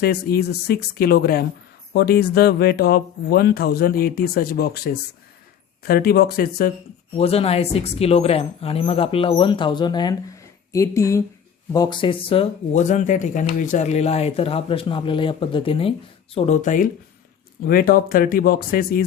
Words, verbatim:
is six kilogram. What is the weight of one thousand eighty such boxes? thirty बॉक्सेसचं वजन आहे six kilogram आणि मग आपल्याला one thousand and eighty बॉक्सेसचं वजन त्या ठिकाणी विचारलेलं आहे. तर हा प्रश्न आपल्याला या पद्धतीने सोडवता येईल. Weight of thirty boxes is